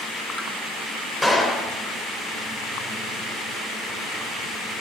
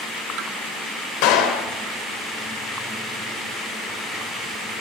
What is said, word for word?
(no speech)